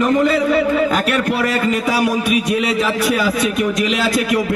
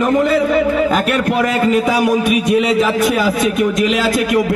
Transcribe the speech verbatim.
তৃণমূলের একের পর এক নেতা মন্ত্রী জেলে যাচ্ছে আসছে, কেউ জেলে আছে, কেউ